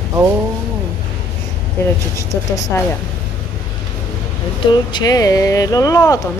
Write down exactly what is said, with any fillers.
Oh, đây là chỉ cho tôi sai à? Tôi chế lo lo tao